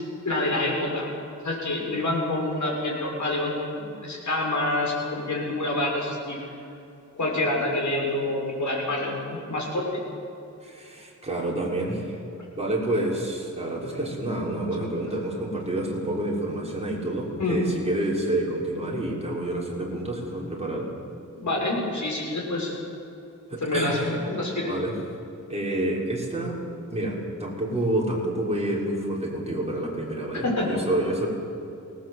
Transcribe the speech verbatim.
la de la època, saps? Que arriben com una normal, escamas, con piel muy a resistir cualquier ataque de otro tipo de animal más fuerte. Claro, también. Vale, pues la verdad es que ha sido una, una buena pregunta. Hemos compartido hasta un poco de información ahí y todo. Mm. Eh, si quieres eh, continuar y te hago yo las siete preguntas, ¿estás preparado? Vale, sí, sí, después hacerme las preguntas que... Vale. Eh, esta, mira, tampoco, tampoco voy a ir muy fuerte contigo para la primera, ¿vale? Yo soy, yo soy,